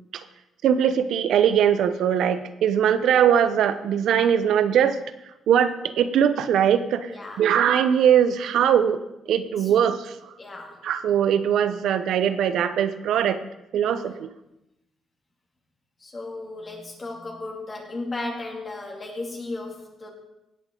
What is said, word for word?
Simplicity, elegance also. Like his mantra was uh, design is not just what it looks like, Yeah, design is how it it's works. just yeah. So it was uh, guided by the Apple's product philosophy. So let's talk about the impact and uh, legacy of the